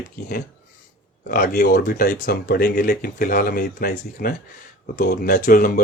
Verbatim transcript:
की हैं। आगे और भी टाइप्स हम पढ़ेंगे, लेकिन फ़िलहाल हमें इतना ही सीखना है। तो नेचुरल नंबर